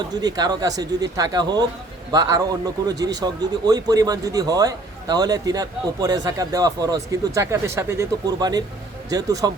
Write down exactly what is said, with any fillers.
যদি কারো কাছে যদি টাকা হোক বা আরও অন্য কোনো জিনিস হোক, যদি ওই পরিমাণ যদি হয় তাহলে তিনার উপরে জাকাত দেওয়া ফরজ। কিন্তু জাকাতের সাথে যেহেতু কোরবানির যেহেতু